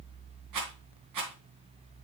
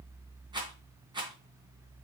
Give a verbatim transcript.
(no speech)